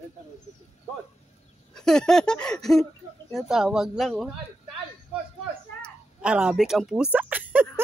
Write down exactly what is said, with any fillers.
Natawag lang oh. Arabic ang pusa.